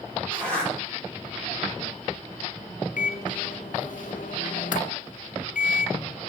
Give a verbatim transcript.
(no speech)